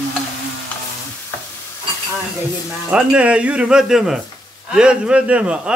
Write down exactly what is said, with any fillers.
Anne yürüme deme. Gezme deme.